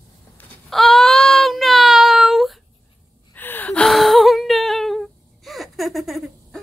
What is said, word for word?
Oh no! Oh no!